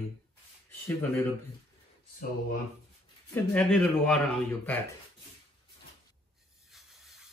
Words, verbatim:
shift a little bit. So uh, you can add a little water on your back.